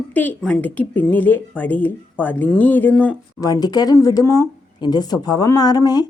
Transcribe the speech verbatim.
കുട്ടി വണ്ടിക്ക് പിന്നിലെ പടിയിൽ പതുങ്ങിയിരുന്നു. വണ്ടിക്കാരൻ വിടുമോ? എൻ്റെ സ്വഭാവം മാറുമേ.